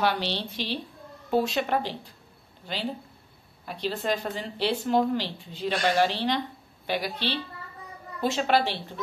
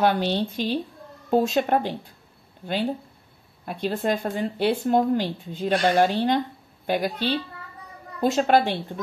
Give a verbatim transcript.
novamente e puxa pra dentro, tá vendo? Aqui você vai fazendo esse movimento, gira a bailarina, pega aqui, puxa pra dentro.